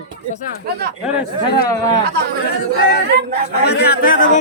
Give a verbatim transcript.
চাচা